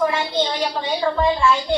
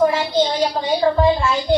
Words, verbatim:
తీసుకోవడానికి ఇరవై ఒక్క వేల రూపాయలు రాయితీ